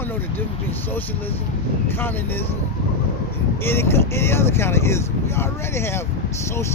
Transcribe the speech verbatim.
I don't know the difference between socialism, communism, and any, any other kind of ism. We already have social